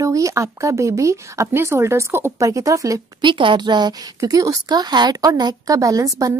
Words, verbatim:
होगी आपका बेबी अपने शोल्डर्स को ऊपर की तरफ लिफ्ट भी कर रहा है, क्योंकि उसका हेड और नेक का बैलेंस बनना